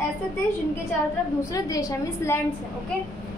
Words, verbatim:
ऐसे देश जिनके चारों तरफ दूसरे देश हैं, मीन्स लैंड्स हैं, ओके।